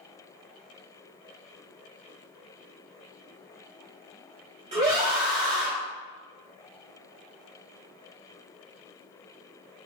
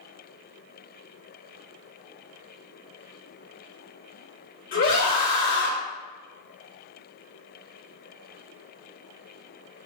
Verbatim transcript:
(no speech)